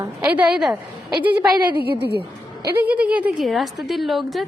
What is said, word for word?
এই দা এই দা এই যে বাইরে এদিকে এদিকে এদিকে এদিকে এদিকে রাস্তা দিয়ে লোক যাচ্ছে।